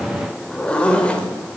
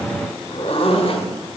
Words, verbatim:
(no speech)